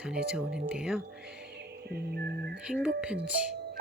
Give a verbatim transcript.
전해져 오는데요. 음, 행복편지